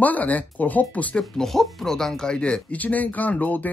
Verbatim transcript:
まだね、これホップステップのホップの段階でいちねんかんローテ